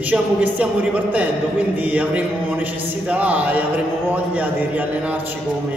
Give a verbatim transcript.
Diciamo che stiamo ripartendo, quindi avremo necessità e avremo voglia di riallenarci come